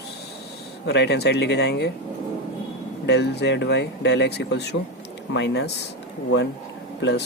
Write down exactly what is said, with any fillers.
right hand side लेके जाएंगे, del Z Y del x equals to minus one plus